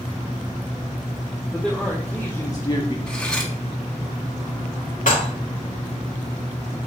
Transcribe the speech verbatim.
But there are occasions, dear people,